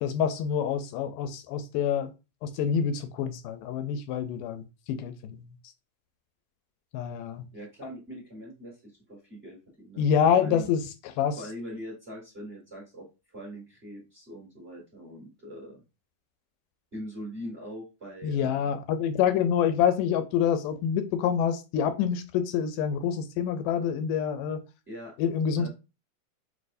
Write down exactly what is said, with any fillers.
das machst du nur aus, aus, aus, der, aus der Liebe zur Kunst halt, aber nicht, weil du da viel Geld verdienen willst. Naja. Ja klar, mit Medikamenten lässt sich super viel Geld verdienen. Ne? Ja, das ist krass. Vor allem, wenn du jetzt sagst, wenn du jetzt sagst, auch vor allem Krebs und so weiter und äh, Insulin auch bei... Ja, also ich sage nur, ich weiß nicht, ob du das ob du mitbekommen hast, die Abnehmspritze ist ja ein großes Thema gerade in der äh, ja, im Gesund